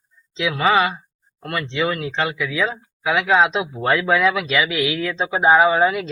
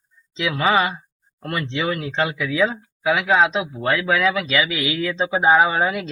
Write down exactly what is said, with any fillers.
કે માં અમને જેવો નિકાલ કરી આલ, કારણ કે આ તો ભુવાજી બન્યા પણ ઘેર બે એ તો કોઈ દાડા વાળા નહીં.